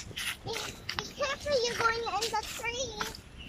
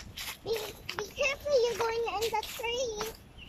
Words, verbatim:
Be, be careful, you're going to end the tree.